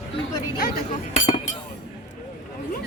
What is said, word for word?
Look what it is.